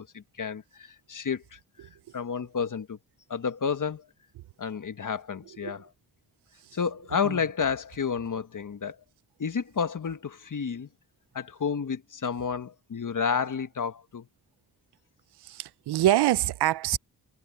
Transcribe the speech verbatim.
it can shift from one person to other person, and it happens. Yeah. So I would like to ask you one more thing, that is it possible to feel at home with someone you rarely talk to? Yes, absolutely.